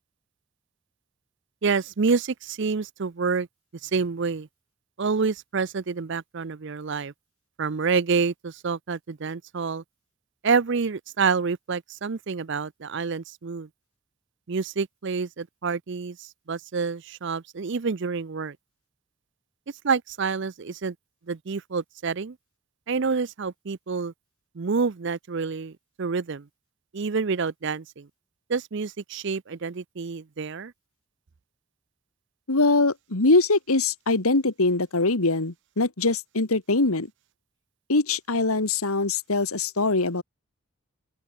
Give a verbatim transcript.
Yes, music seems to work the same way, always present in the background of your life. From reggae to soca to dancehall, every style reflects something about the island's mood. Music plays at parties, buses, shops, and even during work. It's like silence isn't the default setting. I notice how people move naturally to rhythm, even without dancing. Does music shape identity there? Well, music is identity in the Caribbean, not just entertainment. Each island sounds tells a story about